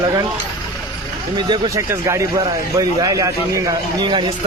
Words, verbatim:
लगन तुम्ही देखू शकता गाडी बरा बरी राहिली आता निघा निघा